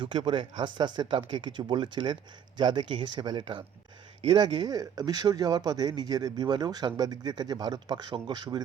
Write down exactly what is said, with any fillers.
ঢুকে পড়ে হাসতে হাসতে ট্রাম্পকে কিছু বলেছিলেন, যা দেখে হেসে ফেলে ট্রাম্প। এর আগে মিশর যাওয়ার পথে নিজের বিমানেও সাংবাদিকদের কাছে ভারত পাক সংঘর্ষ